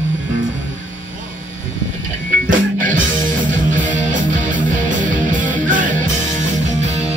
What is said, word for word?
(no speech)